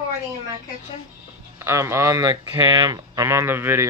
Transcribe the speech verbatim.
Recording in my kitchen. I'm on the cam. I'm on the video.